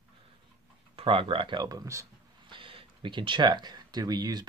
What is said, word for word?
prog rock albums. We can check, did we use